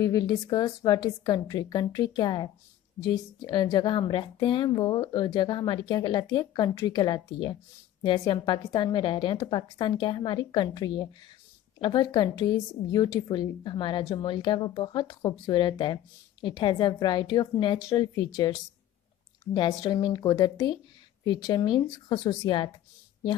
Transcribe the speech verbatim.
We will discuss what is country. Country क्या है? जिस जगह हम रहते हैं वो जगह हमारी क्या कहलाती है? कंट्री कहलाती है। जैसे हम पाकिस्तान में रह रहे हैं तो पाकिस्तान क्या है? हमारी कंट्री है। अवर कंट्री इज़ ब्यूटीफुल, हमारा जो मुल्क है वो बहुत खूबसूरत है। It has a variety of natural features. Natural mean कुदरती, फीचर मीन्स खसूसियात।